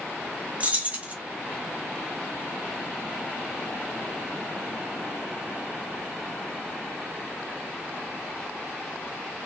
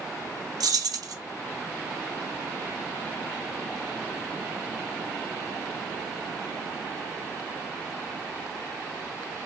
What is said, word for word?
(no speech)